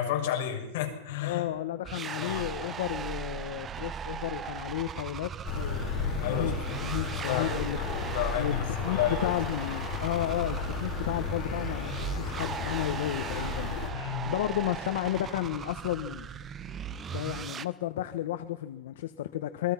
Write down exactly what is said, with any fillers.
ما اتفرجتش عليه. اه لا ده كان عليه اوفر بص اوفر وكان عليه فاولات ايوه التكنيك بتاع اه اه التكنيك بتاع الفاول بتاعه ده برضه ما استمع ان ده كان اصلا ده يعني مصدر دخل لوحده في مانشستر كده كفايه